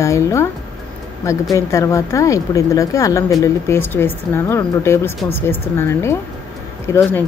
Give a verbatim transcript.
ఆయిల్లో మగ్గిపోయిన తర్వాత ఇప్పుడు ఇందులోకి అల్లం వెల్లుల్లి పేస్ట్ వేస్తున్నాను. రెండు టేబుల్ స్పూన్స్ వేస్తున్నానండి. ఈరోజు నేను